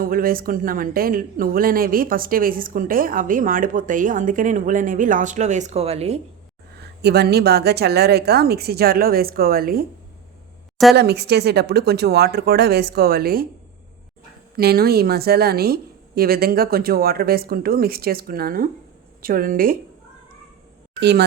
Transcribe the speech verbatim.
నువ్వులు వేసుకుంటున్నామంటే నువ్వులు అనేవి ఫస్టే వేసేసుకుంటే అవి మాడిపోతాయి, అందుకనే నువ్వులు అనేవి లాస్ట్లో వేసుకోవాలి. ఇవన్నీ బాగా చల్లారాక మిక్సీ జార్లో వేసుకోవాలి. మసాలా మిక్స్ చేసేటప్పుడు కొంచెం వాటర్ కూడా వేసుకోవాలి. నేను ఈ మసాలాని ఈ విధంగా కొంచెం వాటర్ వేసుకుంటూ మిక్స్ చేసుకున్నాను. చూడండి, ఈ